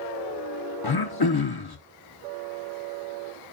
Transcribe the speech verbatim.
(no speech)